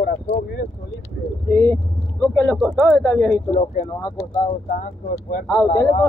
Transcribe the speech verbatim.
Corazón eso, libre. Sí. Lo que le costó está viejito, lo que nos ha costado tanto esfuerzo. ¿A usted le costó?